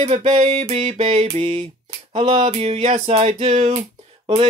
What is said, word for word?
Baby, baby, baby, I love you, yes I do. Well,